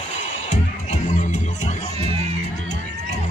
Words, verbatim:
I'm on a little fight, I'm